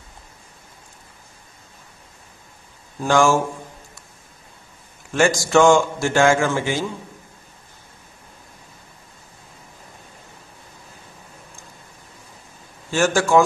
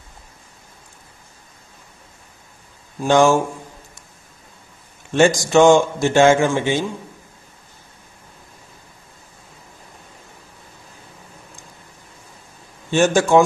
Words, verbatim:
Now let's draw the diagram again. Here the concept